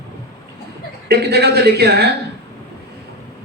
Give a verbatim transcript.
एक जगह ਤੇ ਲਿਖਿਆ ਹੈ